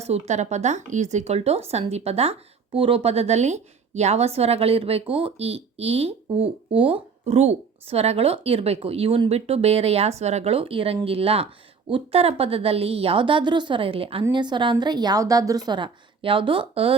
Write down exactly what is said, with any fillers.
ಉತ್ತರ ಪದ is equal to ಸಂಧಿ ಪದ. ಪೂರ್ವ ಪದದಲ್ಲಿ ಯಾವ ಸ್ವರಗಳಿರಬೇಕು? ಇ, ಈ, ಉ, ಉ, ರು ಸ್ವರಗಳು ಇರಬೇಕು. ಇವನ್ ಬಿಟ್ಟು ಬೇರೆ ಯಾವ ಸ್ವರಗಳು ಇರಂಗಿಲ್ಲ. ಉತ್ತರ ಪದದಲ್ಲಿ ಯಾವುದಾದ್ರೂ ಸ್ವರ ಇರಲಿ, ಅನ್ಯ ಸ್ವರ ಅಂದರೆ ಯಾವುದಾದ್ರೂ ಸ್ವರ, ಯಾವುದು ಅ